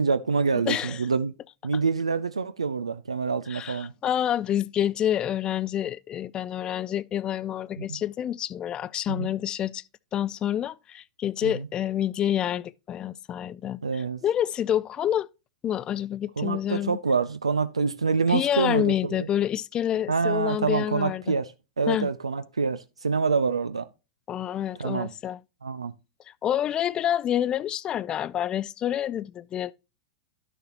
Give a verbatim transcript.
aklıma geldi şimdi. Burada midyeciler de çok ya burada. Kemer altında falan. Aa, biz gece öğrenci, e, ben öğrenci yıllarımı orada geçirdiğim için böyle akşamları dışarı çıktıktan sonra gece Hı. e, midye yerdik bayağı sahilde. Evet. Neresiydi o, konak mı acaba gittiğimiz Konakta yer mi? çok var. Konakta üstüne limon Pier sıkıyorlardı miydi? çok. Böyle iskelesi Ha olan bir tamam, yer Konak vardı. Pier. Evet Heh. evet, Konak Pier. Sinema da var orada. Aa, evet Tamam. orası. Tamam. O orayı biraz yenilemişler galiba. Restore edildi diye